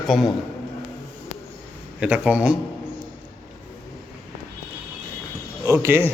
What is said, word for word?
Common, এটা common. ওকে।